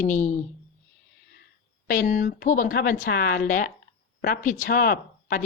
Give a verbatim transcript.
นีเป็นผู้บังคับบัญชาและรับผิดชอบ